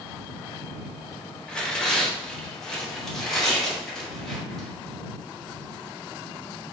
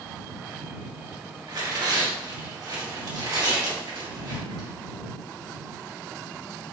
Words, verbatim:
(no speech)